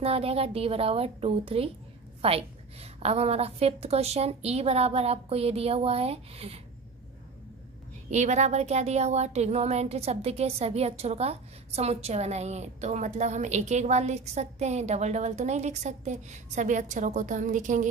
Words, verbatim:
कितना आ जाएगा, डी बराबर टू थ्री फाइव। अब हमारा फिफ्थ क्वेश्चन, ई बराबर आपको ये दिया हुआ है, ई बराबर क्या दिया हुआ, ट्रिग्नोमेट्री शब्द के सभी अक्षरों का समुच्चय बनाइए। तो मतलब हम एक एक बार लिख सकते हैं, डबल डबल तो नहीं लिख सकते, सभी अक्षरों को तो हम लिखेंगे।